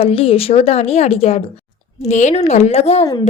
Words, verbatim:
తల్లి యశోద అని అడిగాడు. నేను నల్లగా ఉండే